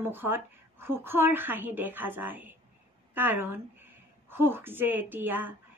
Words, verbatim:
মুখত সুখৰ হাঁহি দেখা যায় কাৰণ সুখ যে এতিয়া